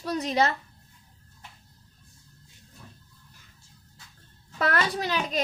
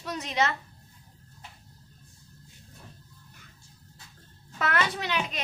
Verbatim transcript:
जीरा पाँच मिनट के